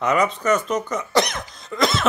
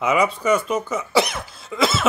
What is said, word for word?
Арабская столько